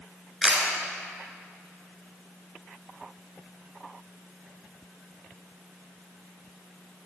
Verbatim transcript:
(no speech)